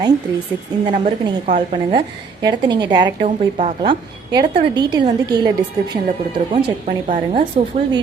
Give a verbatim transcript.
Nine three six இந்த நம்பருக்கு நீங்கள் கால் பண்ணுங்கள். இடத்த நீங்கள் டேரெக்டாகவும் போய் பார்க்கலாம். இடத்தோட டீட்டெயில் வந்து கீழே டிஸ்கிரிப்ஷனில் கொடுத்துருக்கோம், செக் பண்ணி பாருங்கள். So full